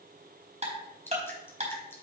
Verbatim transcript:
(no speech)